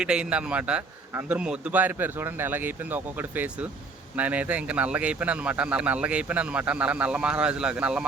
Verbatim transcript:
అయిందనమాట. అందరూ మొద్దు బారిపోయారు చూడండి ఎలాగైపోయింది ఒక్కొక్కటి ఫేసు. నేనైతే ఇంకా నల్లగా అయిపోయాను అనమాట. నల్లగా అయిపోయాను అనమాట నల్ల నల్ల మహారాజు లాగా నల్ల